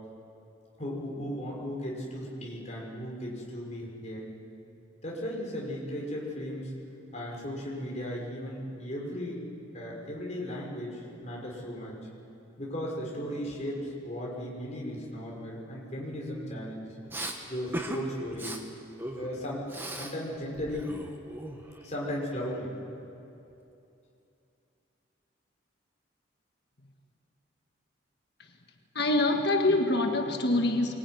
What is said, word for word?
who, who, who, want, who gets to speak and who gets to be heard. That's why it's a literature, films, and social media, even every uh, everyday language matters so much because the story shapes what we believe is normal and feminism challenge those old stories. Uh, some sometimes gently, sometimes loudly. I love that you brought up stories